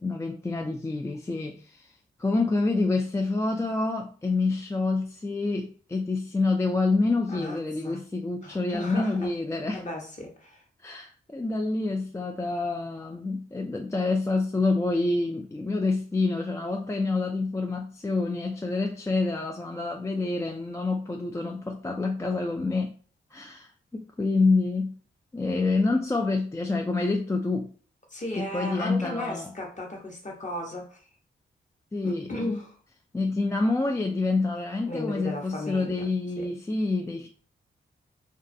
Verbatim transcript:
Una ventina di chili, sì. Comunque vedi queste foto e mi sciolsi e dissi no, devo almeno chiedere di Ammazza. questi cuccioli, almeno Eh chiedere. beh, sì. E da lì è stata, è, da- cioè è sta- stato poi il mio destino, cioè una volta che mi hanno dato informazioni, eccetera, eccetera, la sono andata a vedere, non ho potuto non portarla a casa con me. E quindi eh, non so per te, cioè come hai detto tu, Sì, che eh, poi anche a me è diventano, scattata questa cosa. sì, e ti innamori e diventano veramente come Membri se della fossero famiglia, dei, sì. sì, dei